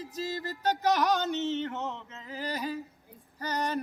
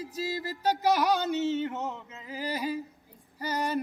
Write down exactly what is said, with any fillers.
जीवित कहानी हो गए हैं।